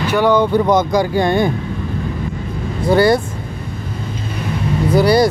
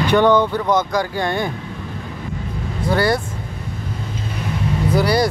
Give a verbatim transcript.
चलो फिर वॉक करके आए। जुरेज जुरेज